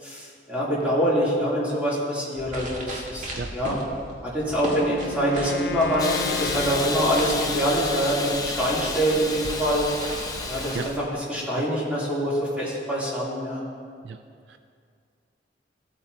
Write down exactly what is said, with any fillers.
Ja, bedauerlich, ja, wenn so was passiert. Also, das das, Ja. ja hat jetzt auch in den Zeiten des Klimawandels das hat auch immer alles gefährlich, ja, die Gesteinsstäbe in dem Fall. Ja, da ist Ja. einfach das Gestein nicht mehr so so fest beisammen, ja. Ja.